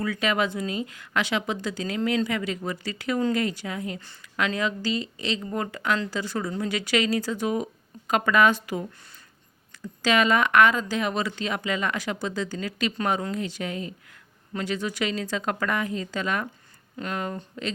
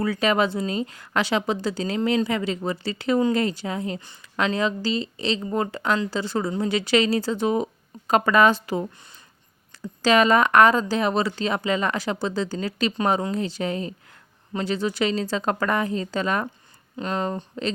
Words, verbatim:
उलट्या बाजूने अशा पद्धतीने मेन फॅब्रिकवरती ठेवून घ्यायचे आहे आणि अगदी एक बोट अंतर सोडून म्हणजे चैनीचा जो कपडा असतो त्याला अर्ध्यावरती आपल्याला अशा पद्धतीने टिप मारून घ्यायची आहे. म्हणजे जो चैनीचा कपडा आहे त्याला एक